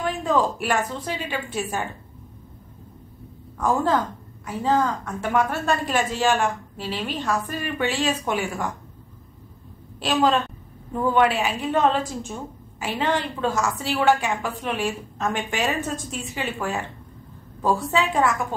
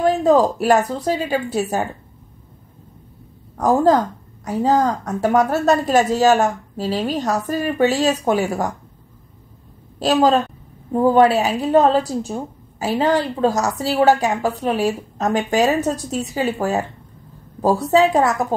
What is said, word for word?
ఏమైందో ఇలా suicide attempt చేశాడు. అవునా? అయినా అంత మాత్రం దానికి ఇలా చేయాలా? నేనేమీ హాసిని పెళ్లి చేసుకోలేదుగా. ఏమోరా, నువ్వు వాడి యాంగిల్లో ఆలోచించు. అయినా ఇప్పుడు హాసిని కూడా క్యాంపస్లో లేదు. ఆమె పేరెంట్స్ వచ్చి తీసుకెళ్ళిపోయారు. బహుశా ఇక రాకపో